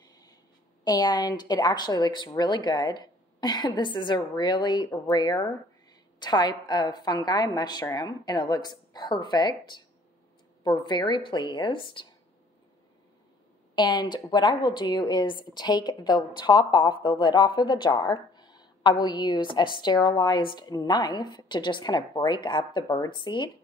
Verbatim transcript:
and it actually looks really good. This is a really rare type of fungi mushroom, and it looks perfect. We're very pleased. And what I will do is take the top off, the lid off of the jar. I will use a sterilized knife to just kind of break up the birdseed.